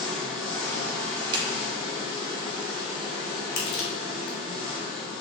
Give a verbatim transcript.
(no speech)